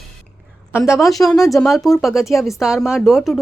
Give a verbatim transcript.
અમદાવાદ શહેરના જમાલપુર પગથિયા વિસ્તારમાં ડોર ટુ